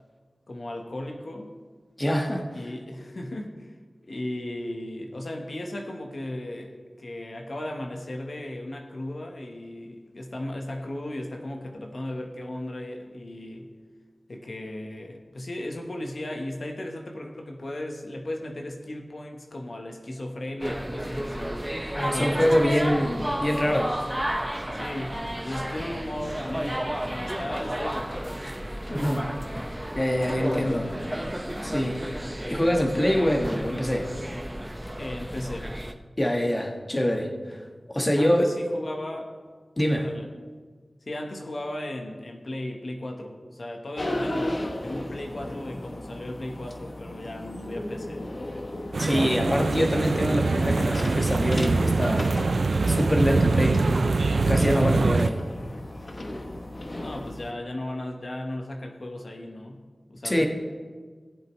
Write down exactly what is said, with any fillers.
como alcohólico Ya. y, y, o sea, empieza como que, que acaba de amanecer de una cruda y está, está crudo y está como que tratando de ver qué onda y, y de que, pues sí, es un policía y está interesante, por ejemplo, que puedes, le puedes meter skill points como a la esquizofrenia y cosas así. Ah, es un juego bien, bien raro. Sí, y es con un humor muy bueno, está, está divertido. Ya, ya, ya entiendo. Sí. ¿Y juegas en Play, güey? O en P C? En P C. Ya, ya, ya. Chévere. O sea, yo. Antes sí jugaba. Dime. Sí, antes jugaba en, en Play, Play cuatro. O sea, todavía no tengo, tengo un Play cuatro de cuando salió el Play cuatro, pero ya voy a P C. Sí, aparte yo también tengo la primera generación que salió y está súper lento el Play. Casi ya no van a jugar ahí. No, pues ya, ya no van a, ya no sacan juegos ahí, ¿no? O sea, sí.